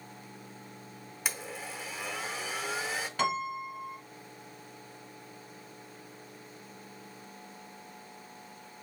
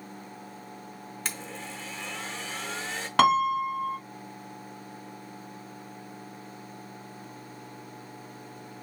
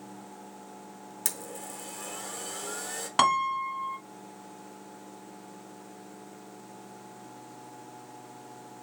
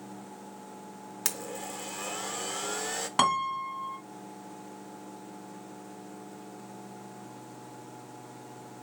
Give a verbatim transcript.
(no speech)